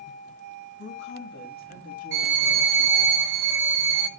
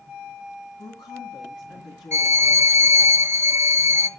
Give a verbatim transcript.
Her convent and the Jordan Monastery Book.